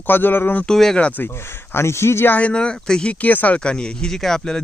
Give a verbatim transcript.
कॉजोलर तू वेगळाच आहे. आणि ही जी आहे ना तर ही केस अळकाणी आहे, ही जी काय आपल्याला